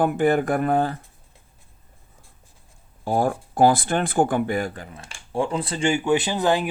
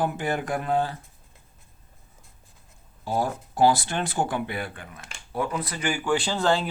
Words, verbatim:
compare करना है और कांस्टेंट्स को कंपेयर करना है, और उनसे जो इक्वेशंस आएंगे